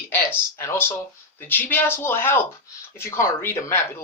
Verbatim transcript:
S. And also the G P S will help if you can't read a map. It will